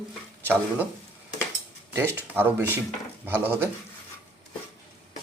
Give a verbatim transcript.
চালগুলো টেস্ট আরও বেশি ভালো হবে।